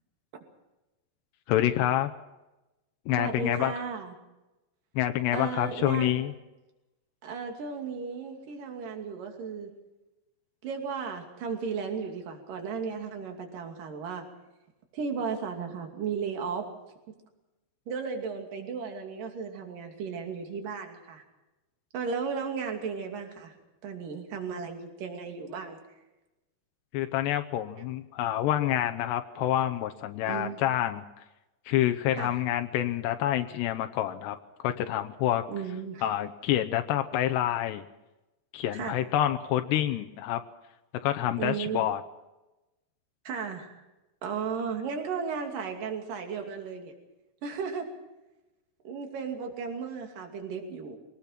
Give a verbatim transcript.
สวัสดีครับงานเป็นไงบ้างสวัสดีค่ะงานเป็นไงเอ่อบ้างครับช่วงงานนี้เอ่อช่วงนี้ที่ทำงานอยู่ก็คือเรียกว่าทำฟรีแลนซ์อยู่ดีกว่าก่อนหน้านี้ทำงานประจำค่ะแบบว่าที่บริษัทอะค่ะมีเล y o ออฟก็เลยโดนไปด้วยตอนนี้ก็คือทำงานฟรีแลนซ์อยู่ที่บ้านนะคะเออแล้วแล้วงานเป็นไงบ้างคะตอนนี้ทำอะไรยังไงอยู่บ้างคือตอนเนี้ยผมอ่าว่างงานนะครับเพราะว่าหมดสัญญาอืมจ้างคือเคยค่ะทำงานเป็น Data Engineer มาก่อนครับก็จะทำพวกอือ่ามเขียน Data Pipeline เขียน ค่ะ Python Coding นะครับแล้วก็อืทำแดชบอร์ดมค่ะอ๋องั้นก็งานสายกันสายเดียวกันเลยเนี่ย อืมเป็นโปรแกรมเมอร์ค่ะเป็นเดฟอยู่